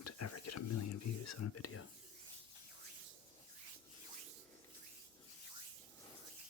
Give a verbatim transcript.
to ever get a million views on a video.